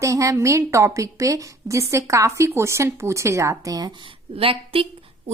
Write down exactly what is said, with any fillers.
हैं main topic पे, जिससे काफी क्वेश्चन पूछे जाते हैं। व्यक्ति